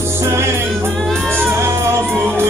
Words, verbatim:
Same.